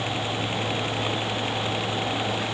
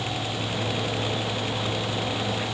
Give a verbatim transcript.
(no speech)